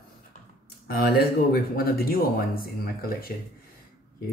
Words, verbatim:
Uh, let's go with one of the newer ones in my collection.